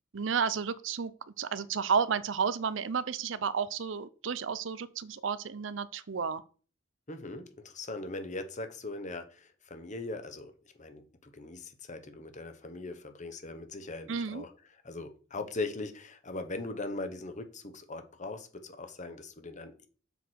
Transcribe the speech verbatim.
Ne, also Rückzug z also zu Hau mein Zuhause war mir immer wichtig, aber auch so durchaus so Rückzugsorte in der Natur. Mhm, interessant. Und wenn du jetzt sagst, so in der Familie also, ich meine, du genießt die Zeit, die du mit deiner Familie verbringst, ja mit Sicherheit nicht Mhm. auch also hauptsächlich, aber wenn du dann mal diesen Rückzugsort brauchst, würdest du auch sagen, dass du den dann